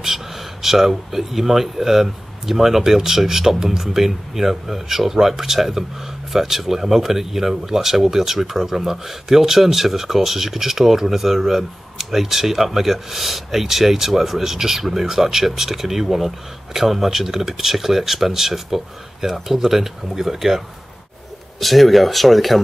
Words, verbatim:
So uh, you might um, you might not be able to stop them from being, you know, uh, sort of right protect them effectively. I'm hoping it, you know, let's say we'll be able to reprogram that. The alternative, of course, is you could just order another um, eighty Atmega eighty-eight or whatever it is, and just remove that chip, stick a new one on. I can't imagine they're going to be particularly expensive, but yeah, plug that in and we'll give it a go. So here we go. Sorry, the camera